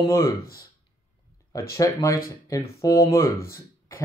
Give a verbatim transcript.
moves. A checkmate in four moves